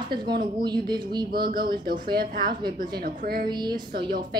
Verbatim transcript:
that's going to woo you this week, Virgo, is the fifth house, represent Aquarius. So your